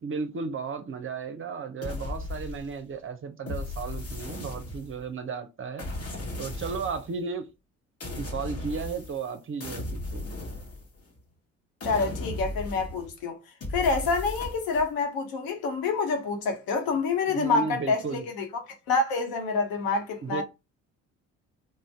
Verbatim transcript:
बिल्कुल बहुत मजा आएगा। और जो है बहुत सारे मैंने ऐसे ऐसे पजल सॉल्व किए हैं, बहुत ही जो है मजा आता है। तो चलो आप ही ने कॉल किया है तो आप ही जो है पूछो। चलो ठीक है, फिर मैं पूछती हूँ। फिर ऐसा नहीं है कि सिर्फ मैं पूछूंगी, तुम भी मुझे पूछ सकते हो। तुम भी मेरे दिमाग हम्म, का टेस्ट बिल्कुल। लेके देखो कितना तेज है मेरा दिमाग, कितना।